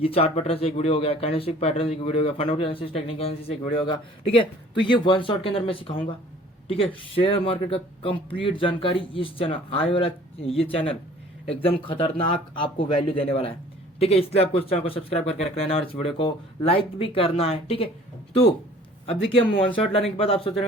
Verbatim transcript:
ये chart pattern एक video हो गया, कैंडलस्टिक पैटर्न एक वीडियो हो गया, फंडामेंटल एनालिसिस, टेक्निकल एनालिसिस एक वीडियो होगा, ठीक है। तो ये वन शॉट के अंदर मैं सिखाऊंगा, ठीक है। शेयर मार्केट का कंप्लीट जानकारी इस चैनल, आने वाला ये चैनल एकदम खतरनाक आपको वैल्यू देने वाला है, ठीक है। इसलिए आपको इस चैनल को सब्सक्राइब करके रख लेना और इस वीडियो को लाइक भी करना है, ठीक है। तो अब देखिए हम वन शॉट लाने के बाद आप सोच रहे हैं